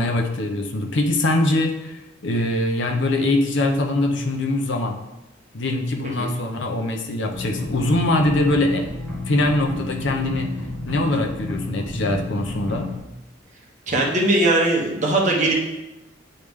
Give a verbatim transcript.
vakit ayırıyorsundur. Peki sence e, yani böyle e-ticaret alanında düşündüğümüz zaman diyelim ki bundan sonra o mesleği yapacaksın. Uzun vadede böyle final noktada kendini ne olarak görüyorsun e-ticaret konusunda? Kendimi yani daha da gelip